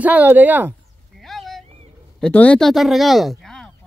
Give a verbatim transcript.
¿De ella? ¿De todas estas están regadas?